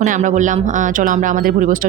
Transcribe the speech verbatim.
মানে আমরা বললাম চলো আমরা আমাদের ভুরিভোজটা